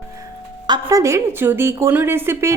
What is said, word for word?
আপনাদের যদি কোনো রেসিপির